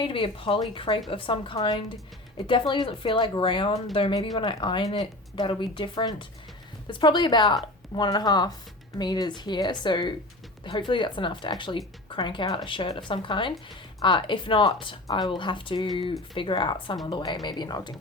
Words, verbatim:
to be a poly crepe of some kind. It definitely doesn't feel like round, though maybe when I iron it, that'll be different. There's probably about one and a half meters here, so hopefully that's enough to actually crank out a shirt of some kind. Uh, if not, I will have to figure out some other way, maybe an Ogden